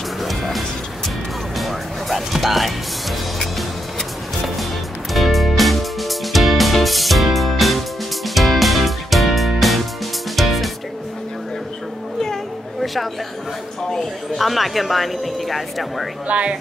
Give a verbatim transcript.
real fast. Or you're about to die. Sister. Yay. We're shopping. I'm not gonna buy anything, you guys, don't worry. Liar.